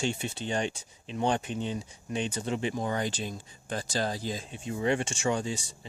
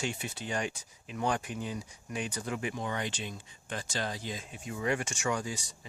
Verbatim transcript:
T fifty-eight, in my opinion, needs a little bit more aging. But uh, yeah, if you were ever to try this